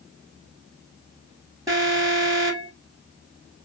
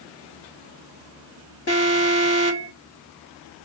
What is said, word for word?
(no speech)